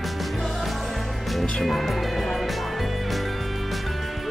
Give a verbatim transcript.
お願いします。